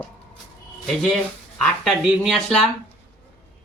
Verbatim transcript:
এই যে আটটা ডিম নিয়ে আসলাম।